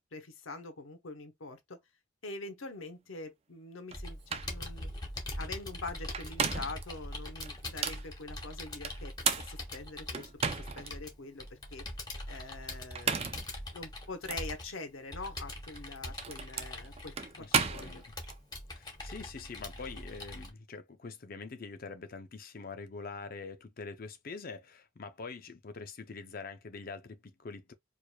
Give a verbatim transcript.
prefissando comunque un importo e eventualmente, mhmm, non mi sen cioè non avendo un budget limitato non mi darebbe quella cosa di dire: "Okay, posso spendere questo, posso spendere quello", perché, ehm, non potrei accedere, no, a quel a quel a quel portafoglio. Sì, sì, sì, ma poi, ehm, cioè q questo ovviamente ti aiuterebbe tantissimo a regolare tutte le tue spese, ma poi ci potresti utilizzare anche degli altri piccoli